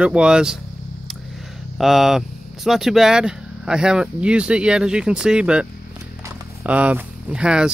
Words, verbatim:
it was. Uh, it's not too bad. I haven't used it yet, as you can see, but uh, it has